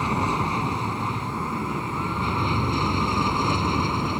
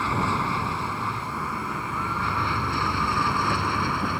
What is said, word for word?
(no speech)